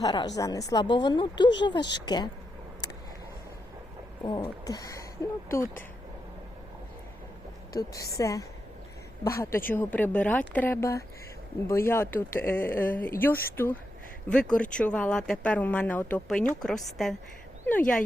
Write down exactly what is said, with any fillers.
гараж занесла, бо воно дуже важке. От. Ну тут, тут все, багато чого прибирати треба, бо я тут е, е, йошту викорчувала, тепер у мене ото пеньок росте. Ну, я